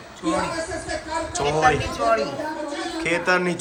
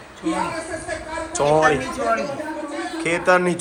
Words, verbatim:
ચોળી, ખેતરની